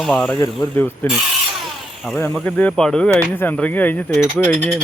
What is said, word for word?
വാടക വരും ഒരു ദിവസത്തിന്. അപ്പോൾ നമുക്കിത് പടവ് കഴിഞ്ഞ് സെൻറ്ററിങ് കഴിഞ്ഞ് തേപ്പ് കഴിഞ്ഞ്